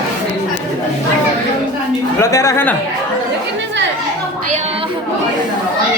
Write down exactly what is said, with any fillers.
Belah merah kan? Ayo.